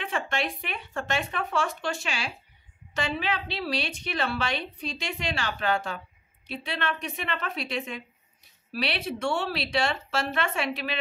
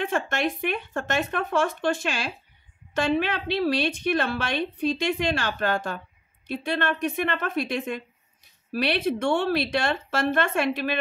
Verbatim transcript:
सत्ताईस से सत्ताईस का फर्स्ट क्वेश्चन है, तन्मय अपनी मेज की लंबाई फीते से नाप रहा था। कितने नाप किससे नापा? फीते से। मेज दो मीटर पंद्रह सेंटीमीटर